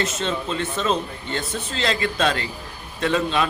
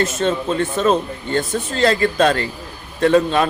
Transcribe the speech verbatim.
ಮಹೇಶ್ವರ್ ಪೊಲೀಸರು ಯಶಸ್ವಿಯಾಗಿದ್ದಾರೆ. ತೆಲಂಗಾಣ